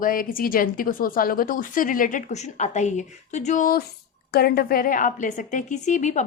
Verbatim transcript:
या किसी की जयंती को सौ साल हो गए, तो उससे रिलेटेड क्वेश्चन आता ही है। तो जो करंट अफेयर है आप ले सकते हैं किसी भी